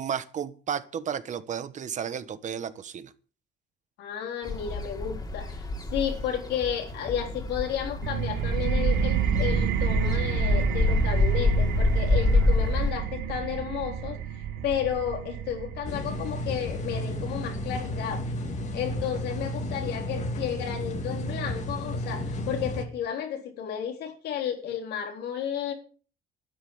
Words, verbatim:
más compacto para que lo puedas utilizar en el tope de la cocina. Ah, mira, me gusta. Sí, porque y así podríamos cambiar también el, el- el tono de, de los gabinetes, porque el que tú me mandaste están hermosos, pero estoy buscando algo como que me dé como más claridad. Entonces me gustaría que si el granito es blanco, o sea, porque efectivamente si tú me dices que el, el mármol